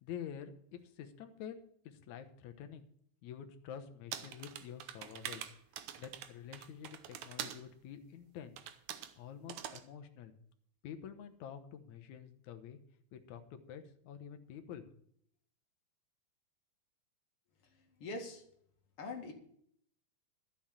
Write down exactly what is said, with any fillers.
There, if system fail, it's life threatening. You would trust machine with your survival. That relationship with technology would feel intense, almost emotional. People might talk to machines the way we talk to pets or even people. Yes, and